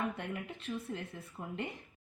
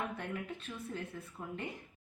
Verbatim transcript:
దానికి తగినట్టు చూసి వేసేసుకోండి.